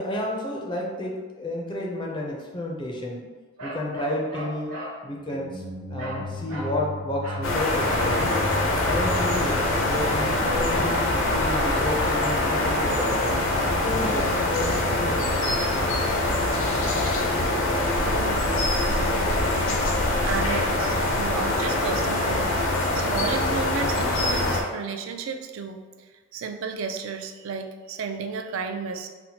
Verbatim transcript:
I also like the encouragement and experimentation. We can try tiny weekends and see what works without expecting eventually learning slowly see the growth in individuals. And it's not just personal. Small improvements influence relationships too. Simple gestures like sending a kind message